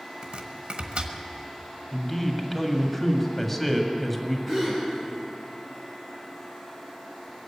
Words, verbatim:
Indeed, to tell you the truth, I said, as we